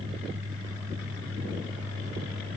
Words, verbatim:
(no speech)